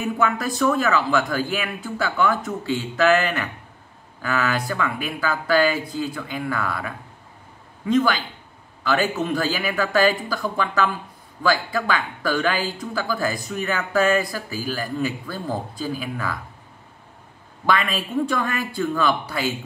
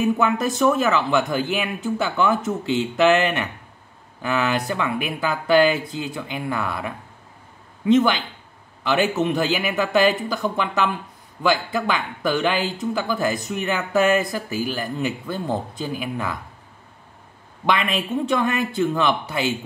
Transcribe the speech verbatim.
Liên quan tới số dao động và thời gian, chúng ta có chu kỳ T nè, à, sẽ bằng delta T chia cho N đó. Như vậy ở đây cùng thời gian delta T chúng ta không quan tâm. Vậy các bạn từ đây chúng ta có thể suy ra T sẽ tỷ lệ nghịch với một trên N. Bài này cũng cho hai trường hợp thầy